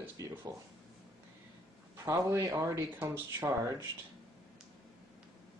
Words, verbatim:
It's beautiful. Probably already comes charged.